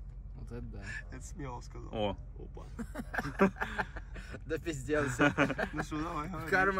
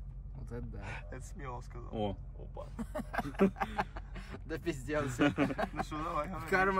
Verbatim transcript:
Вот это да. Это смело сказал. О. Опа. Да пиздец. Ну что, давай, говори.